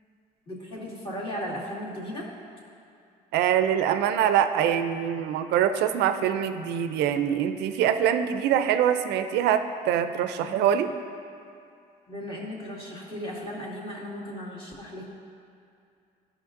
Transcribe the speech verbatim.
بتحبي تتفرجي على الافلام الجديده؟ آه للأمانة لأ، يعني ما جربتش أسمع فيلم جديد. يعني انتي في أفلام جديدة حلوة سمعتيها ت- ترشحيها لي؟ بما انك رشحتي لي افلام قديمه انا ممكن ارشح لك